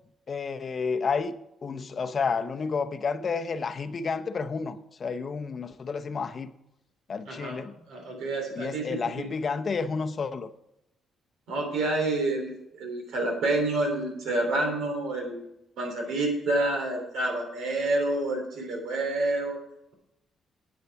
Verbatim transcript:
eh, hay un, o sea, el único picante es el ají picante, pero es uno. O sea, hay un, nosotros le decimos ají al chile, Ajá, ah, ok, así- y es aquí el ají sí. picante y es uno solo. No, aquí hay el, el jalapeño, el serrano, el manzanita, el habanero, el chile güero.